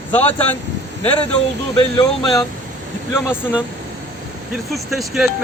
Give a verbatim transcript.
zaten nerede olduğu belli olmayan diplomasının bir suç teşkil etmesi